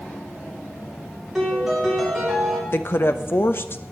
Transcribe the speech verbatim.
They could have forced